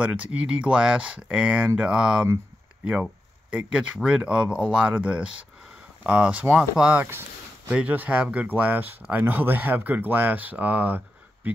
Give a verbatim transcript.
But it's E D glass, and um, you know, it gets rid of a lot of this. Uh, Swamp Fox, they just have good glass. I know they have good glass uh,